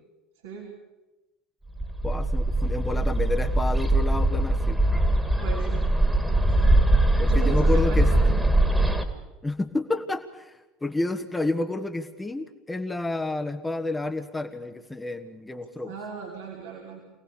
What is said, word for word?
Sí. Wow, se me confundió en bola también de la espada de otro lado, la nación. Porque yo me acuerdo que... Porque yo, claro, yo me acuerdo que Sting es la, la espada de la Arya Stark en, el que se, en Game of Thrones. Ah, claro, claro, claro.